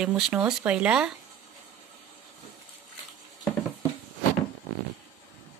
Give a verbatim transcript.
मुस्नुहोस् पहिला।